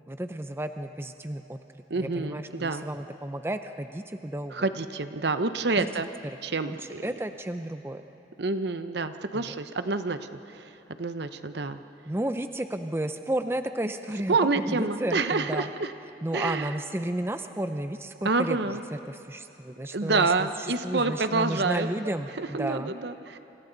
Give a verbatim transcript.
Вот это вызывает мне позитивный отклик. Я понимаю, Мгм. что если Да. вам это помогает, ходите куда угодно. Ходите. Да, лучше это, Действительно, чем лучше это, чем другое. Мгм. Да, Вот. соглашусь. Однозначно. Однозначно, да. Ну, видите, как бы спорная такая история по Спорная поводу тема. церкви, да. Ну, а она на все времена спорная. Видите, сколько лет уже Ага. церковь существует. Значит, ну, если Да, и существует, споры значит, она нужна продолжают. людям. Да. Да-да-да.